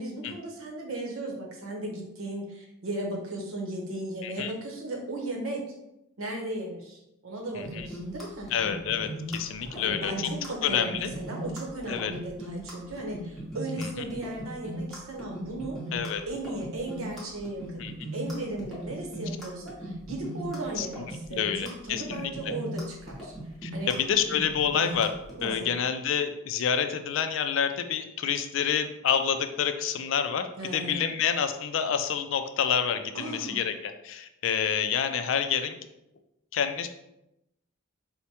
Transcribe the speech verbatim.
Biz bu konuda seninle benziyoruz bak. Sen de gittiğin yere bakıyorsun, yediğin Hı yemeğe hı. bakıyorsun ve o yemek nerede yenir? Ona da Hı hı. bakıyorsun, değil mi? Evet, evet, kesinlikle Eee, öyle. ben Çok, çok çok bakarım önemli. mesela. O çok önemli Evet. bir detay çünkü. Hani, Hı hı. öylesine bir yerden yemek istemem. Bunu Evet. en iyi, en gerçeğe Hı yakın, hı. en verimli neresi yapıyorsa gidip oradan yemek Kesinlikle isterim. öyle, Çünkü tadı bence kesinlikle. orada çıkar. Hani Ya, bir de şöyle bir olay var. Eee, Nasıl? genelde ziyaret edilen yerlerde bir turistlerin avladıkları kısımlar var. Bir de He. bilinmeyen aslında asıl noktalar var gidilmesi A! gereken. Eee, yani her yerin kendi